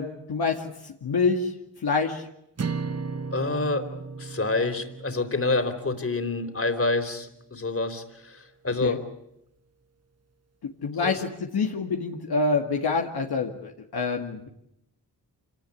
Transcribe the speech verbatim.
Du meinst jetzt Milch, Fleisch? Äh, Fleisch, also generell einfach Protein, Eiweiß, sowas. Okay. Also Du du meinst jetzt nicht unbedingt, äh, vegan, also, ähm